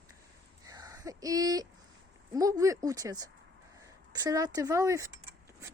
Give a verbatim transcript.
i mógłby uciec. Przelatywały w, w